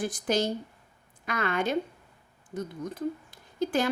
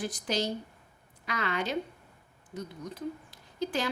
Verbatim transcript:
A gente tem a área do duto e tem a